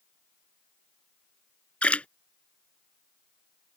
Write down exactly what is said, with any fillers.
(no speech)